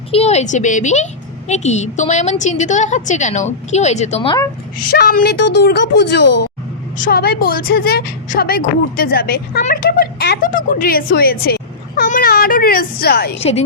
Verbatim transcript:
কি হয়েছে বেবি? এ কি তোমায় এমন চিন্তিত দেখাচ্ছে কেন? কি হয়েছে তোমার? সামনে তো দুর্গা পুজো, সবাই বলছে যে সবাই ঘুরতে যাবে, আমার কেবল এতটুকু ড্রেস হয়েছে, আমার আরো ড্রেস চাই। সেদিন